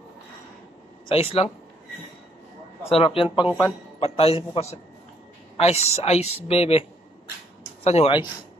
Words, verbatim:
Size lang. Sarap yan pang pan. Patay bukas. Ice, ice, bebe. Saan yung ice?